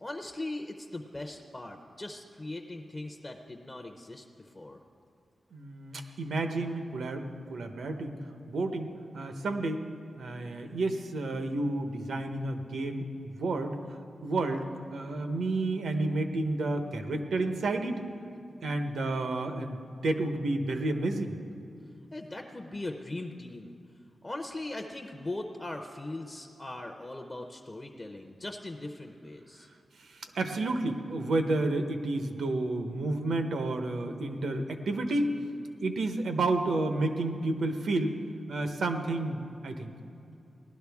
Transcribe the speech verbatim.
Honestly, it's the best part, just creating things that did not exist before. Imagine collab- collaborating, voting uh, someday. Uh, yes, uh, you designing a game world, world. Uh, me animating the character inside it, and uh, that would be very amazing. Eh, that would be a dream team. Honestly, I think both our fields are all about storytelling, just in different ways. Absolutely, whether it is the movement or uh, interactivity, it is about uh, making people feel uh, something. I think.